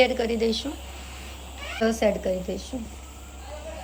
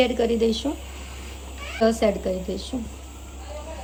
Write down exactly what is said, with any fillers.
Add કરી દઈશું, રસ એડ કરી દઈશું.